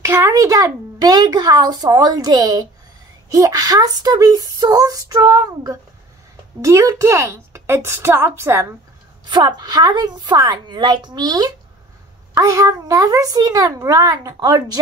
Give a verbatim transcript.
carry that big house all day. He has to be so strong. Do you think it stops him from having fun like me? I have never seen him run or jump.